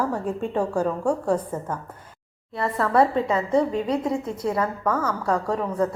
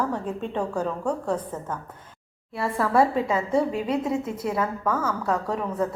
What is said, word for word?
मागीर पिठो करूंक कस जाता. ह्या सांबार पिठांत विविध रितीची रांदपां आमकां करूंक जाता.